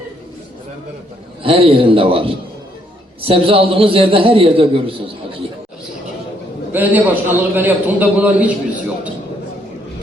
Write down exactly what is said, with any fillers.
Her yerinde var. Sebze aldığınız yerde her yerde görürsünüz hacıyı. Belediye başkanlığı ben yaptığımda bunların hiçbirisi yoktu.